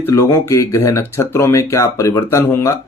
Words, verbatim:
लोगों के ग्रह नक्षत्रों में क्या परिवर्तन होगा,